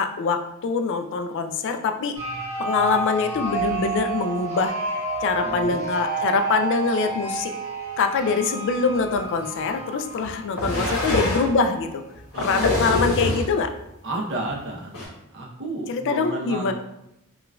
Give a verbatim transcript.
waktu nonton konser, tapi pengalamannya itu bener-bener mengubah cara pandang Kak cara pandang ngelihat musik Kakak dari sebelum nonton konser, terus setelah nonton konser tuh jadi berubah gitu. Pernah ada pengalaman kayak gitu nggak? Ada ada. Aku Cerita dong beberapa gimana?